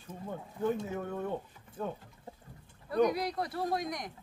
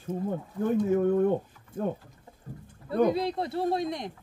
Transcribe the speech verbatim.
좋으면, 여 있네, 요, 요, 요. 요. 여기 위에 거 좋은 거 있네.